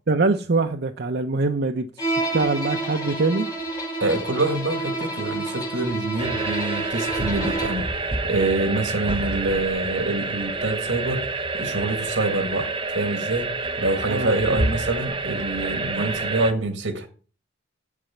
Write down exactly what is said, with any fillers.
تشتغلش وحدك على المهمة دي، بتشتغل معاك حد تاني؟ آه، كل واحد بقى حتته، يعني السوفت وير انجينير تيست ميديكال، مثلا الداتا سايبر شغلته السايبر بقى، فاهم ازاي؟ لو حاجة فيها اه اي اي مثلا، المهندس الاي اي بيمسكها.